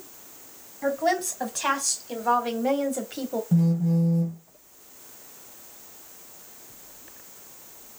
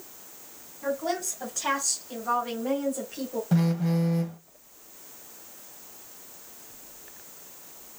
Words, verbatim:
Her glimpse of tasks involving millions of people